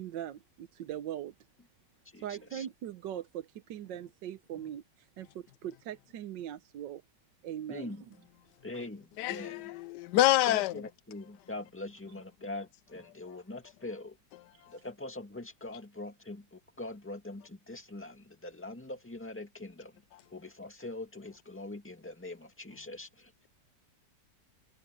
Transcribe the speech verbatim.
them into the world. So I Jesus. thank you, God, for keeping them safe for me and for protecting me as well. Amen. Amen. Amen. God bless you, man of God, and they will not fail. The purpose of which God brought him, God brought them to this land, the land of the United Kingdom, will be fulfilled to His glory in the name of Jesus.